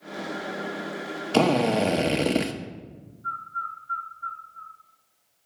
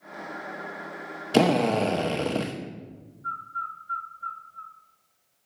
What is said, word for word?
(no speech)